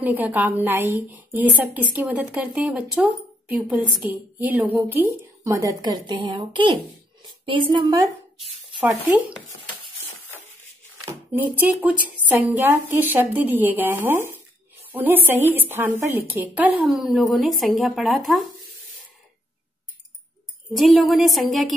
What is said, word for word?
करने का काम, नाई, ये सब किसकी मदद करते हैं बच्चों? पीपल्स की, ये लोगों की मदद करते हैं। Okay, page number forty. नीचे कुछ संज्ञा के शब्द दिए गए हैं, उन्हें सही स्थान पर लिखिए। कल हम लोगों ने संज्ञा पढ़ा था। जिन लोगों ने संज्ञा की